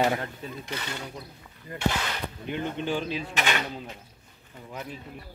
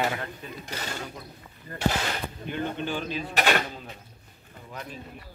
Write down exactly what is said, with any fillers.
నిలిచిపోయిన ముందర వారిని